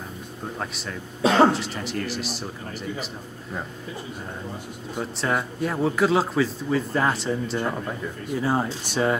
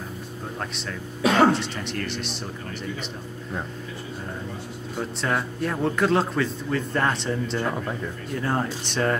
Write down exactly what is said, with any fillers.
Um, but like I say, we just tend to use this silicone zinc stuff. Yeah. Um, but uh, yeah, well, good luck with with that, and uh, oh, thank you. You know, it's uh,